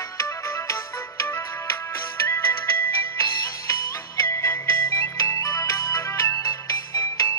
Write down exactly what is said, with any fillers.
(no speech)